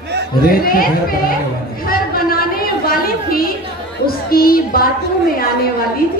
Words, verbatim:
रेत के घर बनाने वाली घर बनाने वाली थी, उसकी बातों में आने वाली थी।